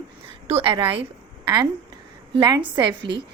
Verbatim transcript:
to arrive and land safely